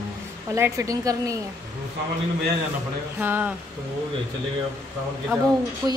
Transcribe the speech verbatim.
और light fitting करनी है, सामान लेने भैया जाना पड़ेगा। हाँ तो वो चले गए अब, अब वो कोई